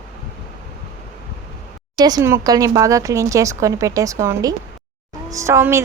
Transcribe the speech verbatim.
చేసిన ముక్కల్ని బాగా క్లీన్ చేసుకొని పెట్టేసుకోండి. స్టవ్ మీద